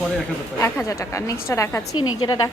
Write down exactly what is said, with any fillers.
এক হাজার টাকা। নেক্সটটা দেখাচ্ছি, নেক্সট যেটা